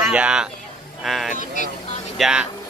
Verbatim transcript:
Dạ. À, dạ.